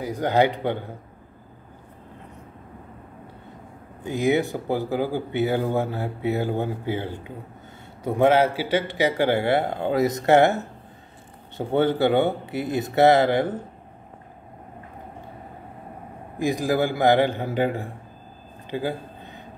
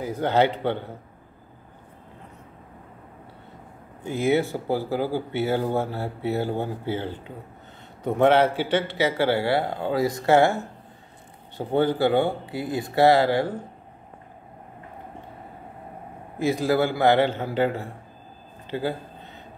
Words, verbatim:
इस हाइट पर है। ये सपोज करो कि पी एल वन है, P L one, P L two, तो हमारा आर्किटेक्ट क्या करेगा, और इसका सपोज करो कि इसका आर एल इस लेवल में आर एल हंड्रेड है, ठीक है।